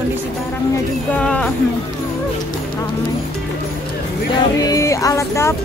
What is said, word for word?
Kondisi barangnya juga rame. Dari alat dapur